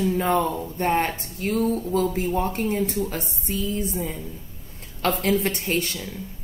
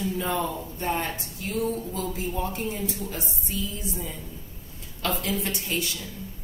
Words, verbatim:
know that you will be walking into a season of invitation.